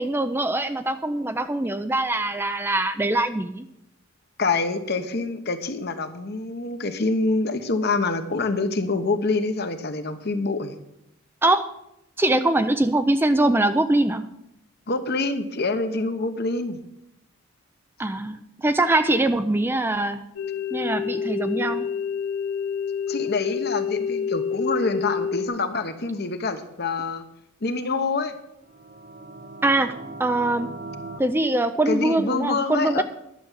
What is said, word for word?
cái ngờ ngợ ấy mà tao không mà tao không nhớ ra là là là đấy là anh ấy. Cái cái phim cái chị mà đóng cái phim Exuma mà là cũng là nữ chính của Goblin ấy, sao lại chả thấy đóng phim bộ ấy? Ơ, chị đấy không phải nữ chính của Vincenzo mà là Goblin à? Goblin, chị em nữ chính của Goblin. À, thế chắc hai chị đều một mí à, nên là bị thấy giống nhau. Chị đấy là diễn viên kiểu cũng hơi huyền thoại một tí, xong đóng cả cái phim gì với cả uh, Lee Min Ho ấy. À, uh, cái gì uh, quân cái vương, gì? Vương, vương quân vương bất